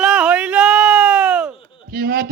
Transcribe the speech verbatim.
হইল কি